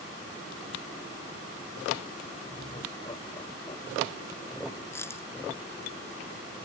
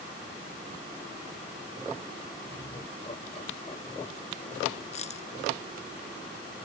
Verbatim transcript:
(no speech)